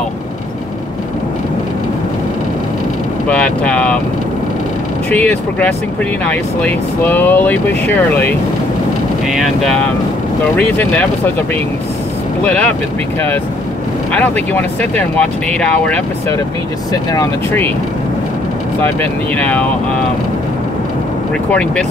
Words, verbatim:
But um, tree is progressing pretty nicely, slowly but surely. And um, the reason the episodes are being split up is because I don't think you want to sit there and watch an eight hour episode of me just sitting there on the tree. So I've been, you know, um, recording bits